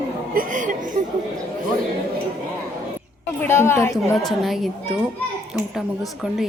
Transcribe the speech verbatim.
ಊಟ ತುಂಬ ಚೆನ್ನಾಗಿತ್ತು. ಊಟ ಮುಗಿಸ್ಕೊಂಡು